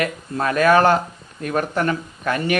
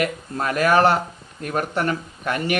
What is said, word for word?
മലയാള വിവർത്തനം കന്യ